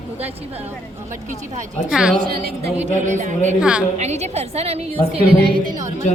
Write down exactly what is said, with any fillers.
मुगाची मटकीची भाजी, एक दही ठेवलेलं आहे आणि जे फरसाण आम्ही यूज केलेलं आहे ते नॉर्मल